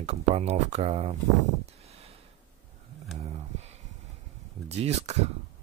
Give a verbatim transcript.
компоновка, диск,